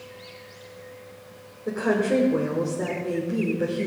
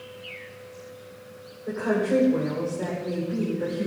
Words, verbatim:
The country wails that may be, but he